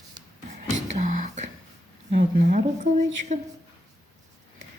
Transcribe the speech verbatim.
Ось так. Одна рукавичка.